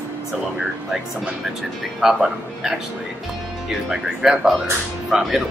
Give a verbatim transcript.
So when we were like, someone mentioned Big Papa, and I'm like, actually, he was my great grandfather from Italy.